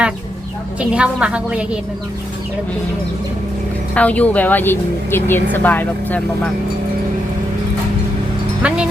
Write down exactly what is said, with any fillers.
สิ่งที่เฮาบ่มาเฮาก็บ่อยากเห็นมันบ่แล้วบ่ได้เห็นเฮาอยู่แบบว่าเย็นเย็นๆสบายแบบซั่นบ่มักมัน